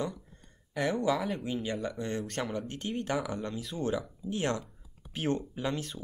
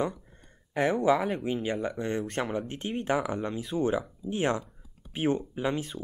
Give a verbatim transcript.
è uguale, quindi alla, eh, usiamo l'additività alla misura di A più la misura